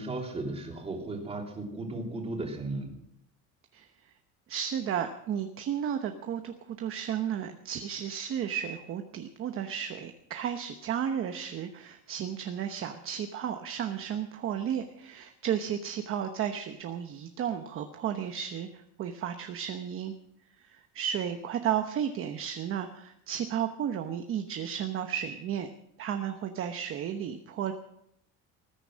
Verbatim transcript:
烧水的时候会发出咕嘟咕嘟的声音。是的，你听到的咕嘟咕嘟声呢，其实是水壶底部的水开始加热时形成的小气泡上升破裂。这些气泡在水中移动和破裂时会发出声音。水快到沸点时呢，气泡不容易一直升到水面，它们会在水里破